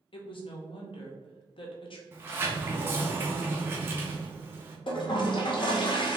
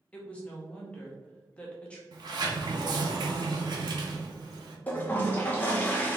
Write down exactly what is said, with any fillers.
It was no wonder that a